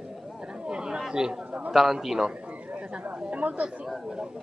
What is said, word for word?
Tarantino. Sì, Tarantino. È molto sicuro.